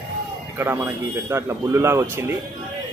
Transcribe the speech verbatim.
ఇక్కడ మనకి పెద్ద అట్లా బుల్లులాగా వచ్చింది.